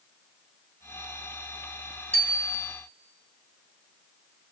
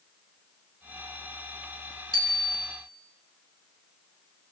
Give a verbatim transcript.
(no speech)